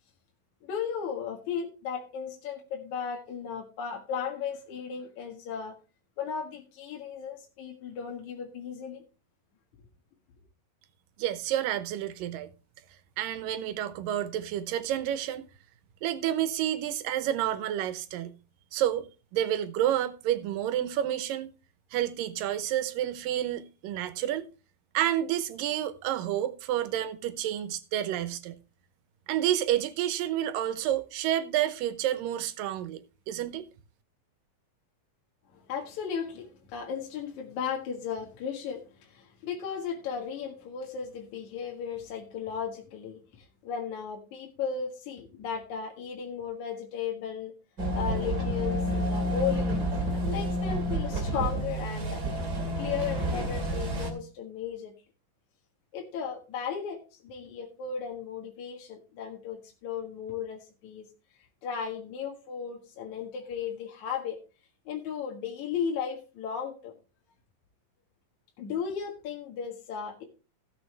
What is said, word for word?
Do you uh, feel that instant feedback in uh, pa- plant-based eating is uh, one of the key reasons people don't give up easily? Yes, you're absolutely right. And when we talk about the future generation, like they may see this as a normal lifestyle. So they will grow up with more information, healthy choices will feel natural, and this give a hope for them to change their lifestyle. And this education will also shape their future more strongly, isn't it? Absolutely. Uh, instant feedback is uh, crucial because it uh, reinforces the behavior psychologically. When uh, people see that uh, eating more vegetable, uh, legumes, and uh, whole grains makes them feel stronger and uh, clearer headed almost immediately. It uh, validates the effort and motivation them to explore more recipes, try new foods, and integrate the habit into daily life long term. Do you think this uh,